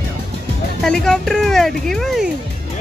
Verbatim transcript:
Helicopter में बैठ गई भाई।